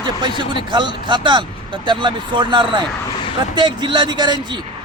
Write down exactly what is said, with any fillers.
जे पैसे कुणी खाल खातात तर त्यांना मी सोडणार नाही. प्रत्येक जिल्हाधिकाऱ्यांची